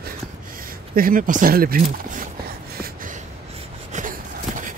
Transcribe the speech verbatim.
Déjeme pasarle, primo.